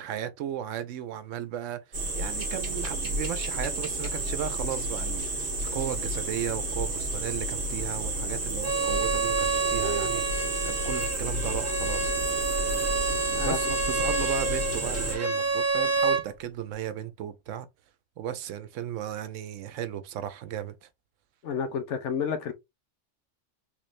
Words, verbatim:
حياته عادي وعمال بقى، يعني كان حب- بيمشي حياته، بس ما كانش بقى خلاص بقى القوة الجسدية والقوة الجسمانية اللي كان فيها والحاجات اللي هو مقوتها دي ما كانش فيها يعني. كان كل الكلام ده راح خلاص. بس ما بتظهر له بقى بنته بقى اللي هي المفروض، فهي بتحاول تأكد له إن هي بنته وبتاع. وبس يعني الفيلم يعني حلو بصراحة، جامد. انا كنت اكمل لك